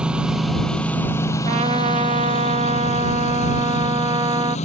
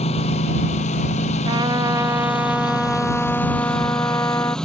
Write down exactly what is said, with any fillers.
(no speech)